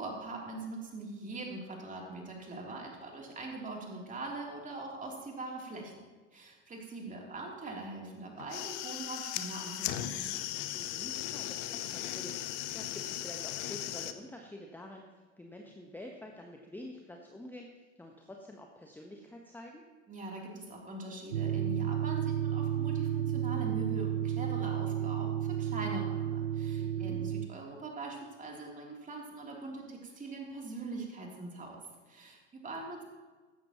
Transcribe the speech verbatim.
Apartments nutzen jeden Quadratmeter clever, etwa durch eingebaute Regale oder auch ausziehbare Flächen. Flexible Raumteile helfen dabei, den Wohnraum schöner anzupassen. Ja, gibt es vielleicht auch kulturelle Unterschiede darin, wie Menschen weltweit dann mit wenig Platz umgehen, ja, und trotzdem auch Persönlichkeit zeigen? Ja, da gibt es auch Unterschiede. In Japan sieht man oft multifunktionale Möbel und clevere Aufbauungen für kleine Räume. In Südeuropa beispielsweise bringen Pflanzen oder bunte Textilien Persönlichkeit ins Haus. Überall nutzt